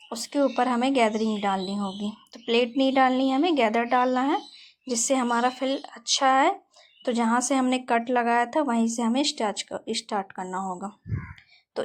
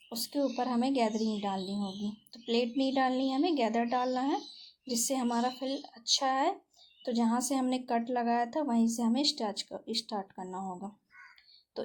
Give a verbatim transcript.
उसके ऊपर हमें गैदरिंग डालनी होगी। तो प्लेट नहीं डालनी है, हमें गैदर डालना है, जिससे हमारा फिल अच्छा है। तो जहाँ से हमने कट लगाया था वहीं से हमें स्टार्च कर स्टार्ट करना होगा। तो